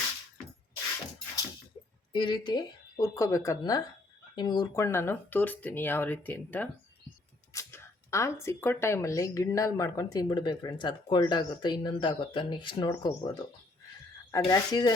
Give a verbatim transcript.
ಈ ರೀತಿ ಹುರ್ಕೋಬೇಕದನ್ನ. ನಿಮ್ಗೆ ಹುರ್ಕೊಂಡು ನಾನು ತೋರಿಸ್ತೀನಿ ಯಾವ ರೀತಿ ಅಂತ. ಹಾಲು ಸಿಕ್ಕೋ ಟೈಮಲ್ಲಿ ಗಿಣ್ಣಾಲು ಮಾಡ್ಕೊಂಡು ತಿಂದ್ಬಿಡ್ಬೇಕು ಫ್ರೆಂಡ್ಸ್. ಅದು ಕೋಲ್ಡ್ ಆಗುತ್ತೋ ಇನ್ನೊಂದಾಗುತ್ತೋ ನೆಕ್ಸ್ಟ್ ನೋಡ್ಕೋಬೋದು. ಆದರೆ ಆ ಸೀಸನ್